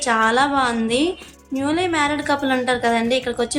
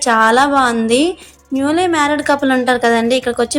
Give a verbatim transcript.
చాలా బాగుంది. Newly married couple ఉంటారు కదండి, ఇక్కడికి వచ్చి